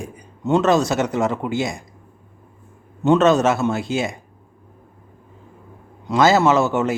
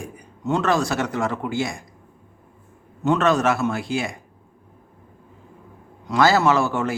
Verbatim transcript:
மூன்றாவது சக்கரத்தில் வரக்கூடிய மூன்றாவது ராகமாகிய மாயா மாளவ கௌளை